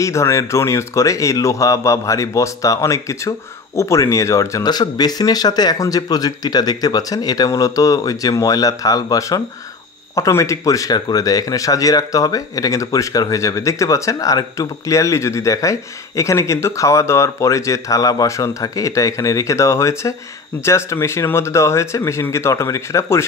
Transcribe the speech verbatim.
এই ধরনের drone use করে এই লোহা বা ভারী বস্তা অনেক কিছু উপরে নিয়ে যাওয়ার জন্য। দর্শক, বেসিনের সাথে এখন যে প্রযুক্তিটা দেখতে পাচ্ছেন এটা মূলত ওই যে ময়লা থাল বাসন অটোমেটিক পরিষ্কার করে দেয়। এখানে সাজিয়ে রাখতে হবে, এটা কিন্তু পরিষ্কার হয়ে যাবে। দেখতে পাচ্ছেন, আর একটু ক্লিয়ারলি যদি দেখাই, এখানে কিন্তু খাওয়া দাওয়ার পরে যে থালা বাসন থাকে এটা এখানে রেখে দেওয়া হয়েছে, জাস্ট মেশিনের মধ্যে দেওয়া হয়েছে, মেশিন কিন্তু অটোমেটিক সেটা পরিষ্কার